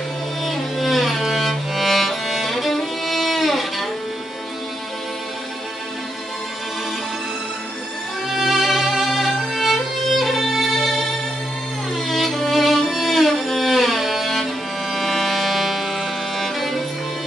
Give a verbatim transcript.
(no speech)